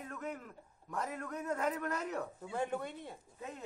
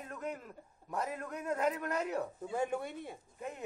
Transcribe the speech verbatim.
लुगाई मारी लुगाई ने थाली बना रही हो? तुम्हारी लुगाई नहीं है क्या?